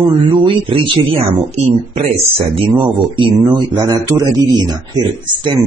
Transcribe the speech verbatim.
Con Lui riceviamo impressa di nuovo in noi la natura divina per stendere